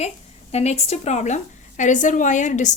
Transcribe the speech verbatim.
Okay, the next problem, a reservoir